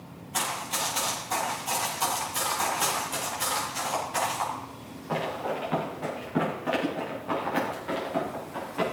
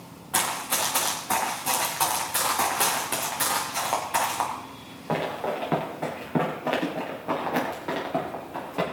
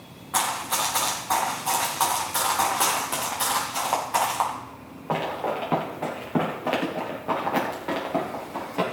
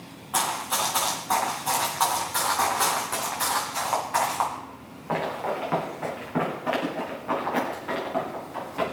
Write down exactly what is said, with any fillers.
(no speech)